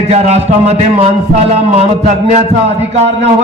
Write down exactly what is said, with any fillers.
ज्या राष्ट्रामध्ये माणसाला माणूस जगण्याचा अधिकार न